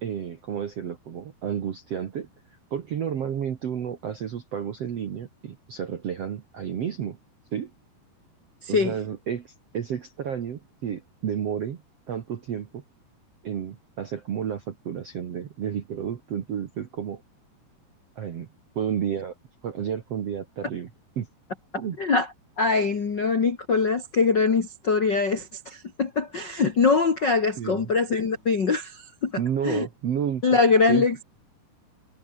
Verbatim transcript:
eh, ¿cómo decirlo? Como angustiante, porque normalmente uno hace sus pagos en línea y pues, se reflejan ahí mismo, ¿sí? O sea, Sí, es, ex- es extraño que demore tanto tiempo en hacer como la facturación de, del producto. Entonces es como, ay, fue un día, fue- ayer fue un día terrible. ay, no, Nicolás, qué gran historia esta. Nunca hagas Sí. compras en domingo. No, nunca. La gran Es, lección.